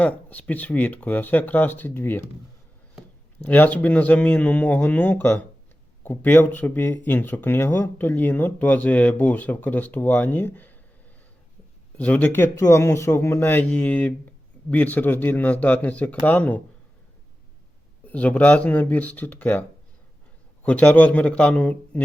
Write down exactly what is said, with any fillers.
з підсвіткою, а це якраз ці дві. Я собі на заміну мого нука купив собі іншу книгу, Толіно, теж бувся в користуванні. Завдяки тому, що в мене є більше роздільна здатність екрану, зображення більш чітке. Хоча розмір екрану не